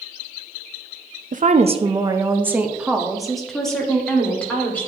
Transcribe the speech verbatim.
The finest memorial in Saint Paul's is to a certain eminent Irishman.